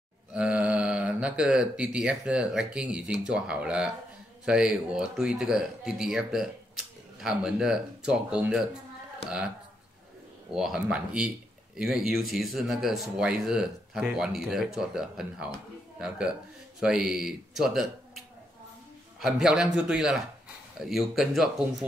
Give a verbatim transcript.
呃，那个 D D F 的 ranking 已经做好了，所以我对这个 D D F 的他们的做工的啊，我很满意，因为尤其是那个 supervisor 他管理的做得很好，那个所以做得很漂亮就对了啦，有跟着功夫。